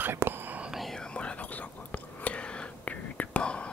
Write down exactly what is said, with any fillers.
très bon et euh, moi j'adore ça quoi. Du, du pain